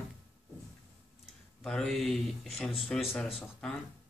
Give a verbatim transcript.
барои хелострои сарсохтан